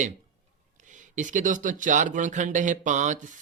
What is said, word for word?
इसके दोस्तों चार गुणनखंड हैं, पाँच